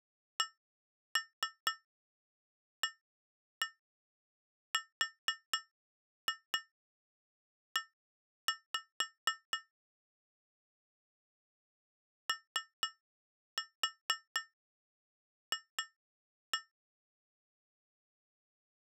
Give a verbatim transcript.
(no speech)